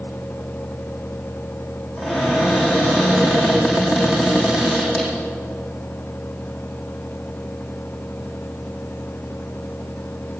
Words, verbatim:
(no speech)